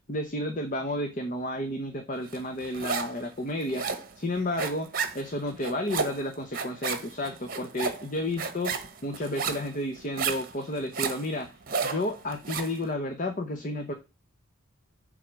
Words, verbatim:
decir desde el vamos de que no hay límites para el tema de la, de la comedia. Sin embargo, eso no te va a librar de las consecuencias de tus actos, porque yo he visto muchas veces la gente diciendo cosas del estilo, mira, yo a ti te digo la verdad porque soy una persona